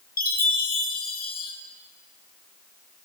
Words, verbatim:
(no speech)